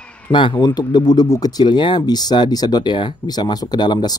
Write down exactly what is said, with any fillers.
Nah, untuk debu-debu kecilnya bisa disedot ya, bisa masuk ke dalam das